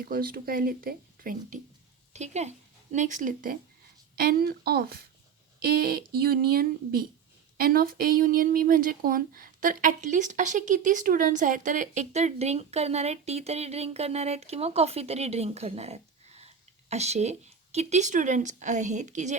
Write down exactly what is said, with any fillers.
Equals to काय लिहिते twenty. ठीक आहे. नेक्स्ट लिहिते N of A union B. N of A union बी म्हणजे कोण, तर ॲटलिस्ट असे किती स्टुडंट्स आहेत, तर एकतर ड्रिंक करणार आहेत, टी तरी ड्रिंक करणार आहेत किंवा कॉफी तरी ड्रिंक करणार आहेत. असे किती स्टुडंट्स आहेत की जे